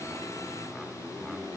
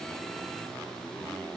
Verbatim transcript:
(no speech)